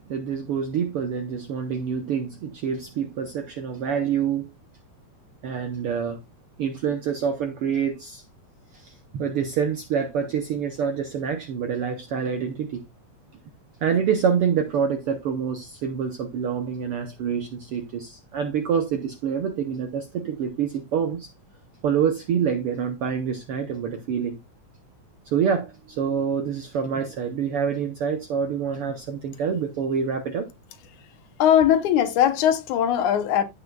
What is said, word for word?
That this goes deeper than just wanting new things. It shapes people's perception of value, and uh, influences often creates with this sense that purchasing is not just an action but a lifestyle identity. And it is something that products that promotes symbols of belonging and aspiration status. And because they display everything in aesthetically pleasing forms, followers feel like they're not buying just an item but a feeling. So yeah, so this is from my side. Do you have any insights or do you want to have something to tell before we wrap it up? Uh, nothing as such. Just want to uh, add